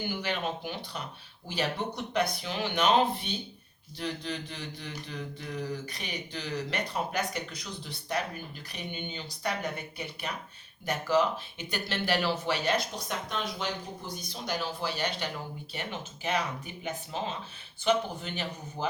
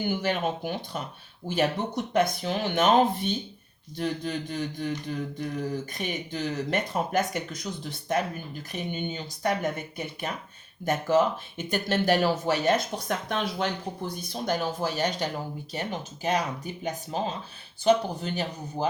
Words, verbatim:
une nouvelle rencontre où il y a beaucoup de passion, on a envie de, de, de, de, de, de, créer, de mettre en place quelque chose de stable, de créer une union stable avec quelqu'un, d'accord, et peut-être même d'aller en voyage. Pour certains, je vois une proposition d'aller en voyage, d'aller en week-end, en tout cas un déplacement, hein, soit pour venir vous voir,